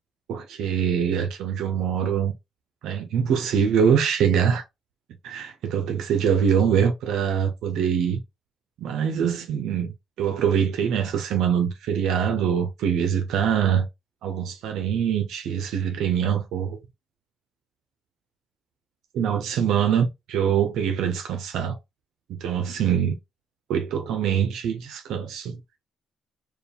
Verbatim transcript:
porque aqui onde eu moro é impossível chegar, então tem que ser de avião mesmo para poder ir. Mas assim, eu aproveitei nessa semana do feriado, fui visitar alguns parentes, visitei minha avó. Final de semana eu peguei para descansar. Então, assim, foi totalmente descanso.